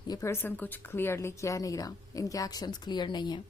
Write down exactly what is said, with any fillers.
ये पर्सन कुछ क्लियरली कह नहीं रहा, इनके एक्शंस क्लियर नहीं है।